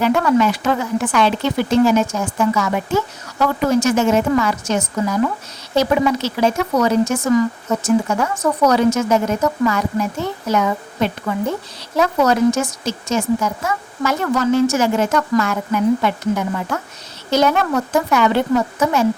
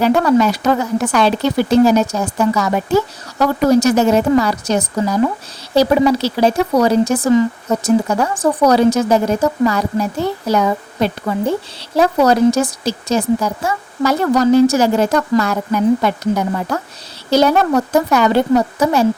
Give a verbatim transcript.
అంటే మనం ఎక్స్ట్రా అంటే సైడ్కి ఫిట్టింగ్ అనేది చేస్తాం కాబట్టి ఒక టూ ఇంచెస్ దగ్గర అయితే మార్క్ చేసుకున్నాను. ఇప్పుడు మనకి ఇక్కడైతే ఫోర్ ఇంచెస్ వచ్చింది కదా, సో ఫోర్ ఇంచెస్ దగ్గర అయితే ఒక మార్క్ని అయితే ఇలా పెట్టుకోండి. ఇలా ఫోర్ ఇంచెస్ టిక్ చేసిన తర్వాత మళ్ళీ వన్ ఇంచ్ దగ్గర అయితే ఒక మార్క్ని అనేది పెట్టండి అనమాట. ఇలానే మొత్తం ఫ్యాబ్రిక్ మొత్తం ఎంత